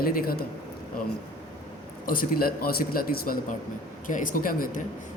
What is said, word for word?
पहले देखा था औसिफी लातीफ़ वाले पार्ट में, क्या इसको क्या कहते हैं,